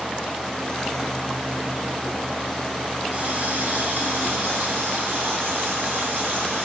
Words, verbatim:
(no speech)